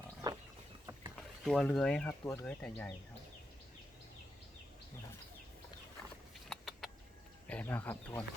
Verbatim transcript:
ตัวเลื้อยครับตัวเลื้อยแต่ใหญ่ครับใหญ่มากครับทุกคน